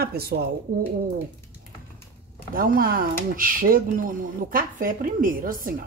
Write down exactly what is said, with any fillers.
Ah, pessoal, o, o, dá uma, um chego no, no, no café primeiro, assim, ó.